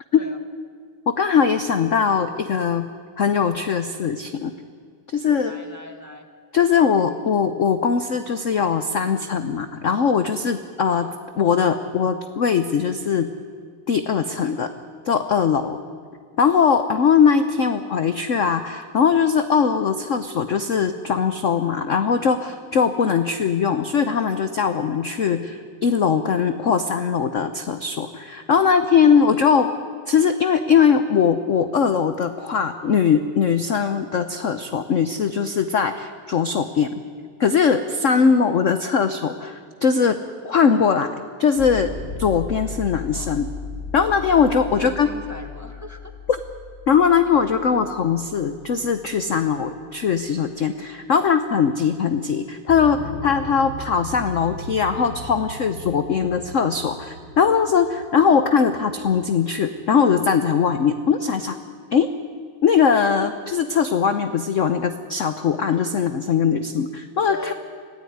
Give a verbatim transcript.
对啊。我刚好也想到一个很有趣的事情，就是来来来。就是我我我公司就是有三层嘛，然后我就是呃我的我的位置就是第二层的，就二楼。然后然后那一天我回去啊，然后就是二楼的厕所就是装修嘛，然后就就不能去用，所以他们就叫我们去一楼跟或三楼的厕所。然后那天我就其实因为因为我我二楼的话，女女生的厕所，女士就是在左手边，可是三楼的厕所就是换过来，就是左边是男生。然后那天我就我就跟，这么精彩吗？然后那天我就跟我同事就是去三楼去洗手间，然后他很急很急，他就他他要跑上楼梯，然后冲去左边的厕所。然后当时，然后我看着他冲进去，然后我就站在外面，我就想一想，哎，那个就是厕所外面不是有那个小图案，就是男生跟女生嘛，我就看